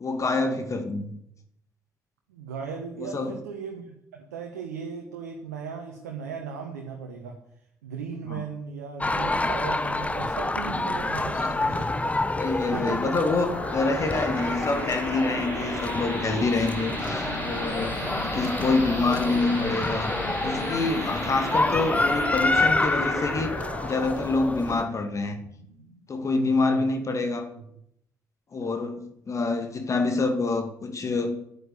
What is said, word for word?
वो गायब ही कर दूं। गायब, वो यार फिर सब। तो ये मुझे लगता है कि ये तो एक नया, इसका नया नाम देना पड़ेगा। ग्रीन हाँ मैन या ग्रीन फायर कुछ ऐसा कुछ नाम देना पड़ेगा। वही वही वही मतलब वो रहेगा ही नहीं, सब हेल्दी रहेंगे, सब लोग हेल्दी रहेंगे, और किसी कोई बीमार भी नहीं पड़ेगा। जैसे कि खासकर तो वही पोल्यूशन की वजह से ही ज़्यादातर लोग बीमार पड़ रहे हैं, तो कोई बीमार भी नहीं पड़ेगा। और अ, जितना भी सब अ, कुछ